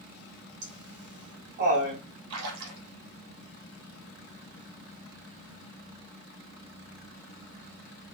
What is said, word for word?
Hi.